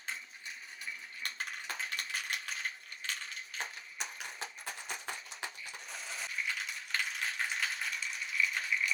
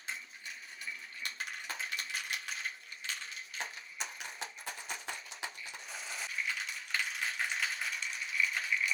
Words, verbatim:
(no speech)